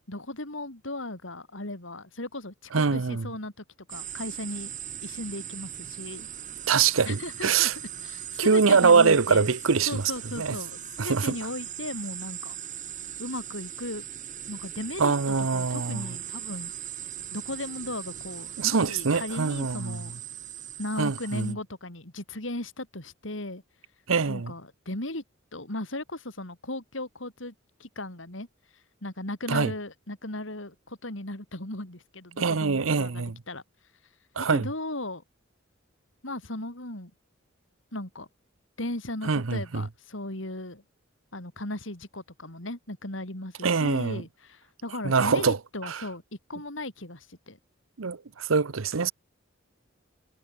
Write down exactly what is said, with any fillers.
どこでもドアがあれば、それこそ遅う刻しそうん。な時とか会社に一瞬で行きますし、確かに。す急に現ぐ手に置れるからびっいて、くりしますそうそうよね。そうそう、すぐ手に置いて、もうなんかうまくいくのがデメリットとかは特あに多分どこでもドアがこうあ、もそうですね。し仮うん。にその何うん億うん。年後とかに実現したとして、ええ。なんかデメリット、まあそれこそその公共交通機関がね、なんかなくなはい。るなくなることになると思うんですけど、どええ、こでもドアがええ、できたら。けはい。ど、まあその分、なんか電車のうん、うん、例えばうん。そういうあの悲しい事故とかもね、なくなりますええ、し、だからデメリッなるほど。トはそう一個もない気がしてて。そういうことですね。